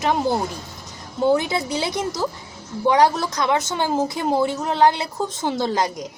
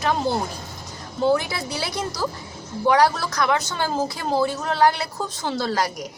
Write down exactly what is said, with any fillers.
Extra মৌরি। মৌরিটা দিলে কিন্তু বড়াগুলো খাবার সময় মুখে মৌরিগুলো লাগলে খুব সুন্দর লাগে।